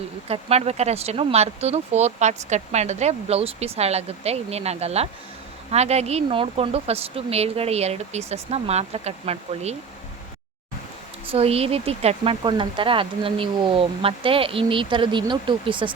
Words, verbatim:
Cut ಮಾಡ್ಬೇಕಾದ್ರೆ ಅಷ್ಟೇ ಮರ್ತೂ four parts cut ಮಾಡಿದ್ರೆ ಬ್ಲೌಸ್ ಪೀಸ್ ಹಾಳಾಗುತ್ತೆ, ಇನ್ನೇನಾಗಲ್ಲ. ಹಾಗಾಗಿ ನೋಡಿಕೊಂಡು ಫಸ್ಟು ಮೇಲ್ಗಡೆ ಎರಡು ಪೀಸಸ್ನ ಮಾತ್ರ ಕಟ್ ಮಾಡ್ಕೊಳ್ಳಿ. ಸೊ ಈ ರೀತಿ ಕಟ್ ಮಾಡ್ಕೊಂಡ ನಂತರ ಅದನ್ನು ನೀವು ಮತ್ತೆ ಇನ್ನು ಈ ಥರದ್ದು ಇನ್ನೂ ಟೂ ಪೀಸಸ್